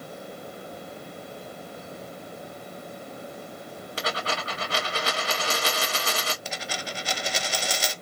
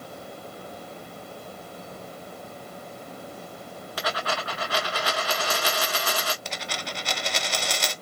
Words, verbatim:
(no speech)